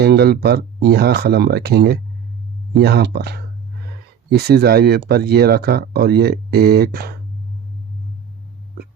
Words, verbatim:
angle पर यहाँ कलम रखेंगे, यहाँ पर इसी ज़ाविये पर ये रखा और ये एक